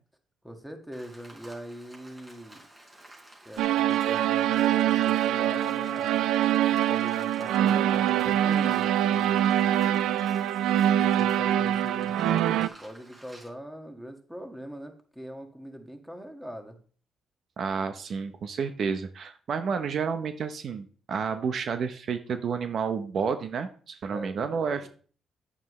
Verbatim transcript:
Com certeza. E aí. Pode lhe causar grandes problemas, né? Porque é uma comida bem carregada. Ah, sim, com certeza. Mas, mano, geralmente assim, a buchada é feita do animal bode, né? Se eu não me É, do engano, ou é bode.